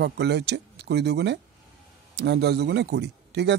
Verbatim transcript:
ভাগ করলে হচ্ছে কুড়ি দুগুণে দশ দুগুণে কুড়ি। ঠিক আছে।